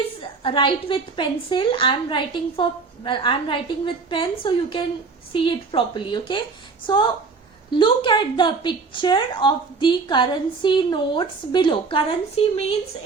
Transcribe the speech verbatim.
Write with pencil. I'm writing for I'm writing with pen, so you can see it properly. Okay, so look at the picture of the currency notes below. Currency means